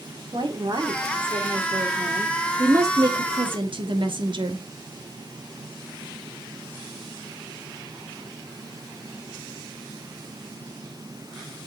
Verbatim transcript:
Quite right, said Herr Ferdinand. We must make a present to the messenger.